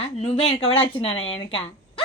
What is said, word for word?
నువ్వే వెనక కూడా వచ్చినా వెనక